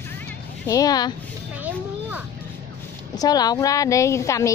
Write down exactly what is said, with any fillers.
Thế à? Mẹ mua. Sao lọc ra đi cầm